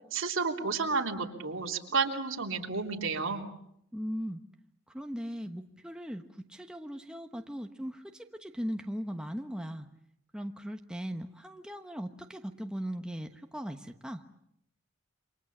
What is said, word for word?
스스로 보상하는 것도 습관 형성에 도움이 돼요. 음, 그런데 목표를 구체적으로 세워봐도 좀 흐지부지 되는 경우가 많은 거야. 그럼 그럴 땐 환경을 어떻게 바꿔보는 게 효과가 있을까?